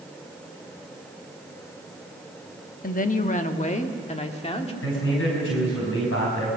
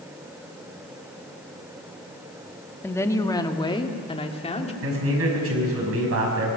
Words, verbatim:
And then you ran away, and I found you. His native Jews would leap out their